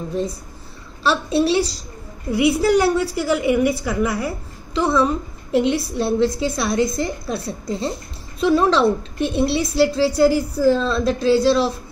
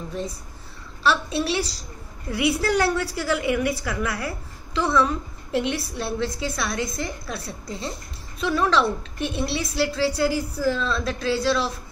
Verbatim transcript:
Language. अब English regional language की अगर एनरिच करना है तो हम इंग्लिश लैंग्वेज के सहारे से कर सकते हैं। सो नो डाउट कि English literature is the treasure of